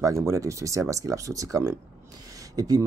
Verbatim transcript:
pas gen bonnet spécial parce qu'il a sorti quand même. Et puis